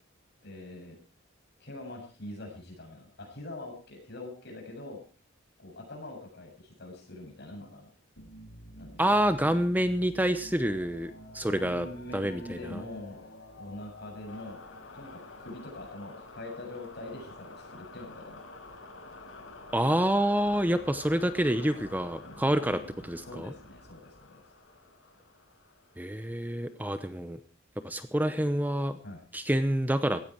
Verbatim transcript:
で毛はまあ膝肘ダメなあ膝は OK 膝は OK だけどこう頭を抱えて膝打ちするみたいなのがああ顔面に対するそれがダメみたいな。お腹でもとにかく首とか頭を抱えた状態で膝打ちするっていうのがああやっぱそれだけで威力が変わるからってことですか？そうですね、そうです、そうです。ええー、ああでもやっぱそこら辺は危険だからっ